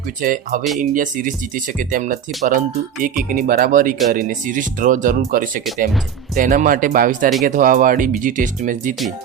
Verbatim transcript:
ચૂક્યું છે. હવે ઇન્ડિયા સિરીઝ જીતી શકે તેમ નથી, પરંતુ એક એકની બરાબરી કરીને સિરીઝ ડ્રો જરૂર કરી શકે તેમ છે. તેના માટે બાવીસ તારીખે થવાવાળી બીજી ટેસ્ટ મેચ જીતવી